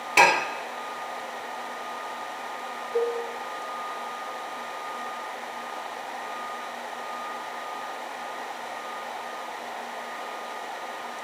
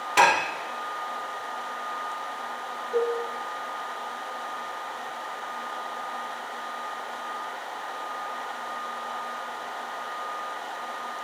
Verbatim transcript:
(no speech)